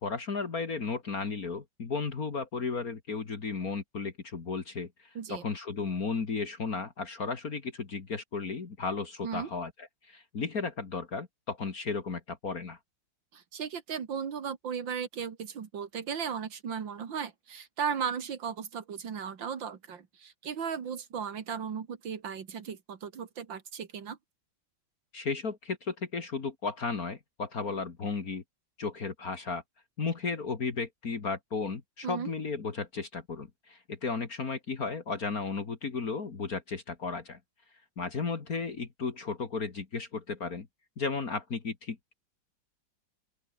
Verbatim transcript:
পড়াশোনার বাইরে নোট না নিলেও বন্ধু বা পরিবারের কেউ যদি মন খুলে কিছু বলছে, জি। তখন শুধু মন দিয়ে শোনা আর সরাসরি কিছু জিজ্ঞেস করলেই ভালো শ্রোতা হুম। হওয়া যায়। লিখে রাখার দরকার তখন সেরকম একটা পড়ে না। সেক্ষেত্রে বন্ধু বা পরিবারের কেউ কিছু বলতে গেলে অনেক সময় মনে হয় তার মানসিক অবস্থা বুঝে নেওয়াটাও দরকার। কিভাবে বুঝবো আমি তার অনুভূতি বা ইচ্ছা ঠিক মতো ধরতে পারছি কিনা? সেইসব ক্ষেত্র থেকে শুধু কথা নয়, কথা বলার ভঙ্গি, চোখের ভাষা, মুখের অভিব্যক্তি বা টোন সব হুম। মিলিয়ে বোঝার চেষ্টা করুন। এতে অনেক সময় কি হয়, অজানা অনুভূতিগুলো বোঝার চেষ্টা করা যায়। মাঝে মধ্যে একটু ছোট করে জিজ্ঞেস করতে পারেন, যেমন আপনি কি ঠিক